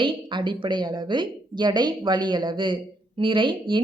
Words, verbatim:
அடிப்படை அளவு, எடை வழியளவு, நிறை எண்